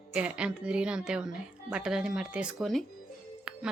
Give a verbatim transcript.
ఎంత తిరిగినా అంతే ఉన్నాయి. బట్టలన్నీ మడతేసుకొని